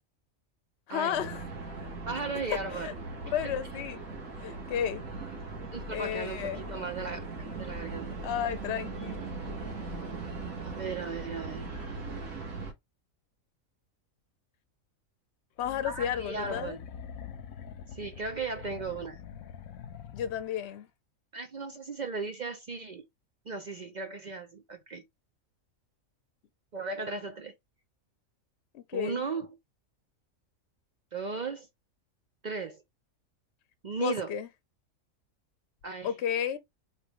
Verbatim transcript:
Ay, ¡Ah! pájaro y árbol. Bueno, sí. ¿Qué? Disculpa que hable un Eh, poquito más de la, de la garganta. ay, tranqui. A ver, a ver, a ver. Pájaros y árbol, Y ¿verdad? árbol. Sí, creo que ya tengo una. Yo también. Pero es que no sé si se le dice así. No, sí, sí, creo que sí es así. Ok. Me voy a contar hasta tres. Ok. Uno, dos, tres. Nido. Bosque. Ay, Ok.